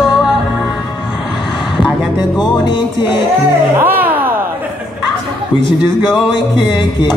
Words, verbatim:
I got to go and take it. Ah. We should just go and kick it.